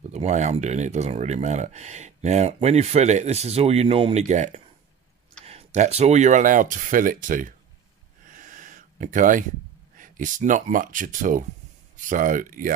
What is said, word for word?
But the way I'm doing it doesn't really matter. Now, when you fill it, this is all you normally get. That's all you're allowed to fill it to. Okay? It's not much at all. So, yeah.